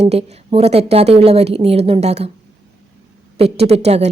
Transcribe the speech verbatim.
എൻ്റെ മുറ തെറ്റാതെയുള്ള വരി നീളുന്നുണ്ടാകാം. പെറ്റുപെറ്റാകൽ